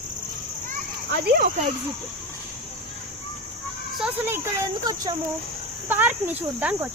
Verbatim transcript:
అది ఒక exit. So అసలు ఇక్కడ ఎందుకు వచ్చాము? పార్క్ ని చూడడానికి వచ్చాము.